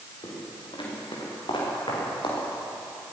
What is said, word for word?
(no speech)